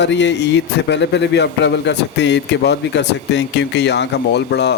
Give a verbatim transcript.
रही है ईद से पहले पहले भी आप ट्रैवल कर सकते हैं, ईद के बाद भी कर सकते हैं, क्योंकि यहाँ का माहौल बड़ा